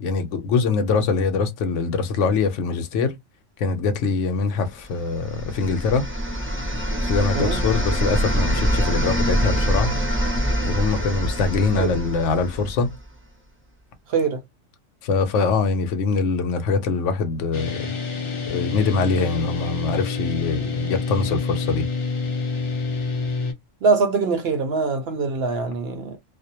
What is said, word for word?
يعني ج- جزء من الدراسة اللي هي دراسة ال- الدراسات العليا في الماجستير، كانت جات لي منحة في في إنجلترا، في جامعة أوكسفورد، بس للأسف ما مشيتش في الإجراءات بتاعتها بسرعة، وهم كانوا مستعجلين على خير. ال- على الفرصة. خير. ف فا اه يعني فدي من ال... من الحاجات اللي الواحد آه، آه، ندم عليها، يعني إن هو ما ما عرفش ي- يقتنص الفرصة دي. لا صدقني خير، ما الحمد لله يعني.